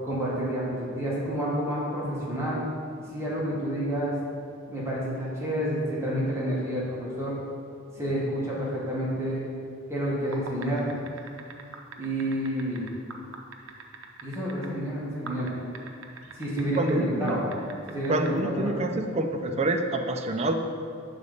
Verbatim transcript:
compartiría tu día, así como algo más profesional, sí algo que tú digas, me parece que está chévere, se, se transmite la energía del profesor, se escucha perfectamente qué es lo que quiere enseñar y, y eso me parece genial, me parece genial. Si estuviera implementado. Cuando uno tiene clases con profesores apasionados